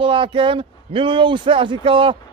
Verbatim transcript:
Polákem, milujou se a říkala,